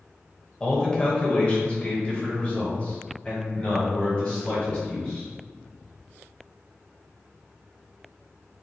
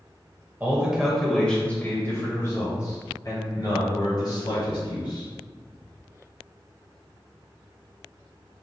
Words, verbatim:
All the calculations gave different results, and none were of the slightest use.